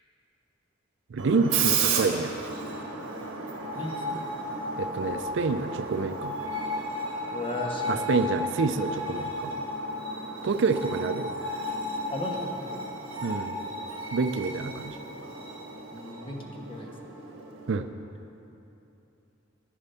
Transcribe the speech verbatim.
リンクも高いね。えっとね、スペインのチョコメーカー。あ、スペインじゃない、スイスのチョコメーカー。東京駅とかにあるよ。あ、まだ？うん。便器みたいな感じ。便器結構ないですね。うん。